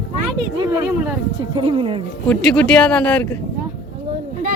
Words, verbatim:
பெரிய முள்ளா இருக்கு, பெரிய மீன் இருக்கு. குட்டி குட்டியா தாண்டா இருக்கு.